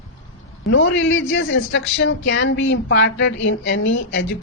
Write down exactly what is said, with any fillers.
No religious instruction can be imparted in any education.